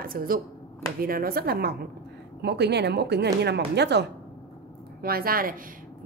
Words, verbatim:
bạn sử dụng, bởi vì là nó rất là mỏng. Mẫu kính này là mẫu kính gần như là mỏng nhất rồi. Ngoài ra này,